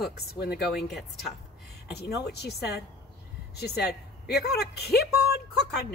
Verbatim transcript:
hooks when the going gets tough. And you know what she said? She said, "You're gonna keep on cooking."